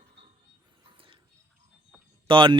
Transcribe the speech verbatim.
ตอน